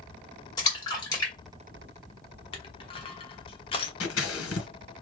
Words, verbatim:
(no speech)